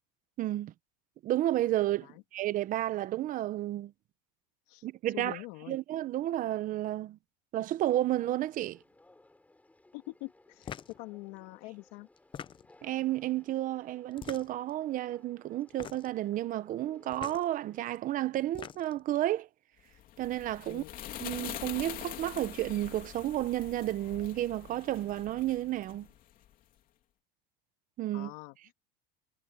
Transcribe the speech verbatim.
Ừm, đúng là bây giờ Đấy. đề đề ba là đúng là, ừm, Việt Việt Xu Nam hướng rồi. luôn á, đúng là là là superwoman luôn á chị. Thế còn, ờ, em thì sao? Em em chưa, em vẫn chưa có gia cũng chưa có gia đình nhưng mà cũng có bạn trai cũng đang tính, ơ, cưới, cho nên là cũng, Ừm. ừm, không biết thắc mắc về chuyện cuộc sống hôn nhân gia đình khi mà có chồng vào nó như thế nào. Ừm. Ờ.